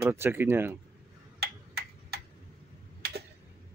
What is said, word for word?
rezekinya.